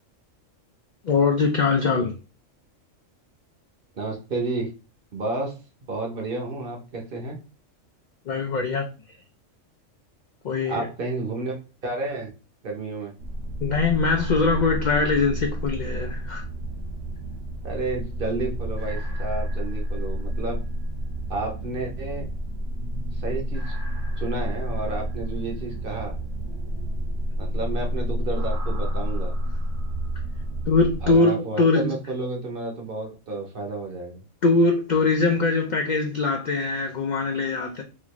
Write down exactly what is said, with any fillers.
और जी क्या हाल चाल। नमस्ते जी। बस बहुत बढ़िया हूँ। आप कैसे हैं? मैं भी बढ़िया। कोई। आप कहीं घूमने जा रहे हैं गर्मियों में? नहीं, मैं सोच रहा कोई ट्रैवल एजेंसी खोल लिया यार। अरे जल्दी खोलो भाई साहब, जल्दी खोलो। मतलब आपने सही चीज चुना है। और आपने जो ये चीज कहा, मतलब मैं अपने दुख दर्द आपको बताऊंगा। टूर अगर टूर आप टूर वास्तव में खोलोगे तो मेरा तो बहुत अ, फायदा हो जाएगा। टूर टूरिज्म का जो पैकेज लाते हैं, घुमाने ले जाते हैं।